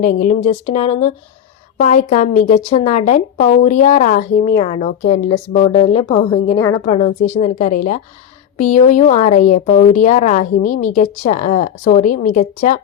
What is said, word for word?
എങ്കിലും ജസ്റ്റ് ഞാനൊന്ന് വായിക്കാം. മികച്ച നടൻ പൗര്യ റാഹിമിയാണ്. ഓക്കെ, എൻലെസ് ബോർഡറിൽ ഇങ്ങനെയാണ് പ്രൊണൗൺസിയേഷൻ, എനിക്കറിയില്ല. P O you are I A പൗര്യ റാഹിമി. മികച്ച സോറി മികച്ച